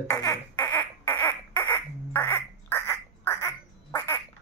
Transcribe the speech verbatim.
Bye.